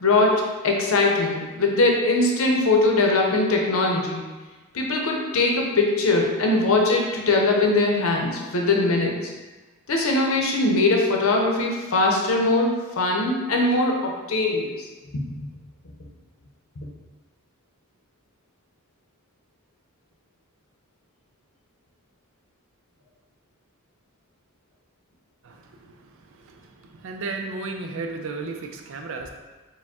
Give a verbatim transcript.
brought excitement. With their instant photo development technology, people could take a picture and watch it to develop in their hands within minutes. This innovation made a photography faster, more fun, and more obtainious. And then moving ahead with the early fixed cameras,